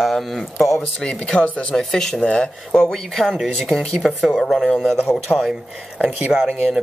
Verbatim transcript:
Um, but obviously, because there's no fish in there, well, what you can do is you can keep a filter running on there the whole time and keep adding in a